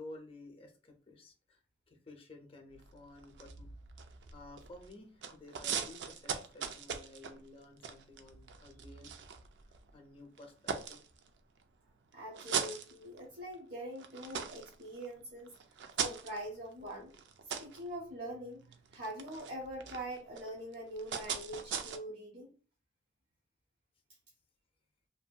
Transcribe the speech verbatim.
Slowly escapist fiction can be fun, but uh, for me, there's a deeper satisfaction when I learn something on again, a new perspective. Absolutely. It's like getting two experiences for the price of one. Speaking of learning, have you ever tried learning a new language through reading?